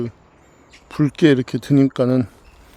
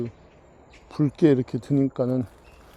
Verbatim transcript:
붉게 이렇게 드니까는